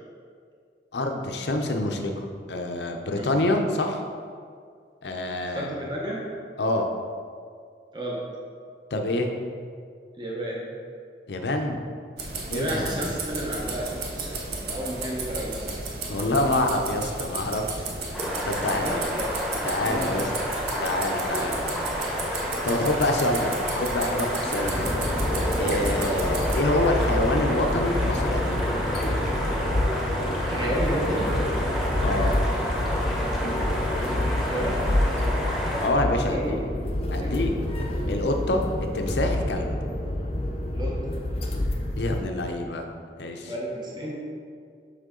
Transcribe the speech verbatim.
أرض الشمس المشرقة، آه بريطانيا صح؟ اخترت اه. بريطانيا. آه. غلط. طب إيه؟ اليابان. اليابان؟ إيه اليابان ده؟ عشان الشمس السنة اللي بعدها، أول مكان يبقى روسيا. والله ما أعرف يا اسطى، ما أعرفش. طب تعالى، تعالى يا اسطى، تعالى تعالى. طب خد بقى سؤال ده، خد بقى خد بقى سؤال ده. آه، إيه هو الحيوان الوطني في أستراليا؟ حيوان الوطني. آه. اه يا باشا، اديك اديك القطة، التمساح، الكلب. لوت. يا ابن اللعيبة. ماشي. سؤال المصريين.